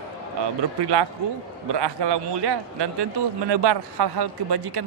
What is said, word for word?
berperilaku, berakhlak mulia, dan tentu menebar hal-hal kebajikan